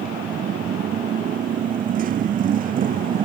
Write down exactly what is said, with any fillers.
(no speech)